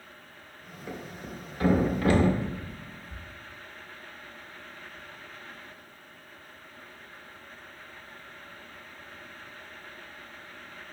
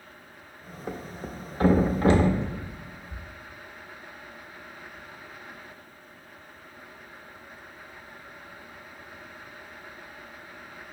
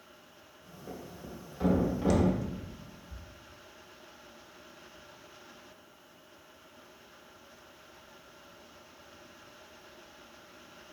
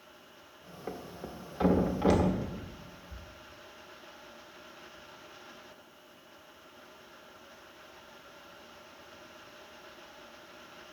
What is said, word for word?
(no speech)